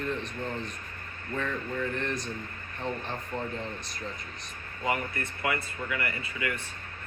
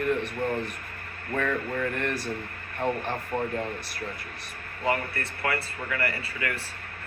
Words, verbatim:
as well as where where it is and how, how far down it stretches. Along with these points, we're going to introduce